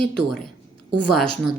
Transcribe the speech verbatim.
Монітори. Уважно